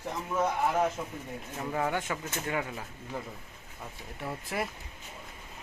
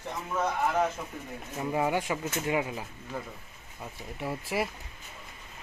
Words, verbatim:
চামড়া আড়া সব কিছু চামড়া আড়া সব কিছু ঢেলা ঢেলা ঢেলা আচ্ছা এটা হচ্ছে